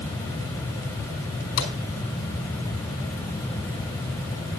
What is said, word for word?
(no speech)